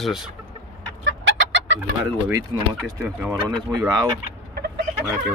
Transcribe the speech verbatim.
Entonces, varios huevitos, nomás que este camarón es muy bravo. Para que